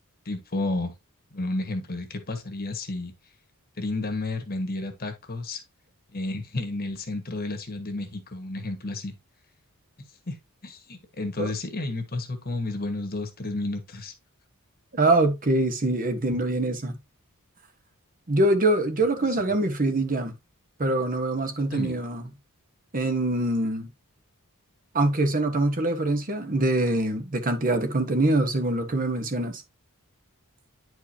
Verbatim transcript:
Tipo, bueno, un ejemplo de qué pasaría si Trindamer vendiera tacos en, en el centro de la Ciudad de México, un ejemplo así. Entonces sí, ahí me pasó como mis buenos dos, tres minutos. Ah, ok, sí, entiendo bien eso. Yo, yo, yo lo que me salga en mi feed y ya, pero no veo más También. contenido en... Aunque se nota mucho la diferencia de, de cantidad de contenido según lo que me mencionas.